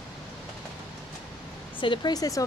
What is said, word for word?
So the process of